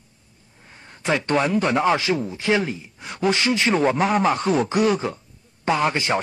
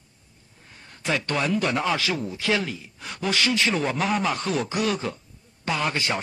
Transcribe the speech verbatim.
在短短的二十五天里，我失去了我妈妈和我哥哥，八个小时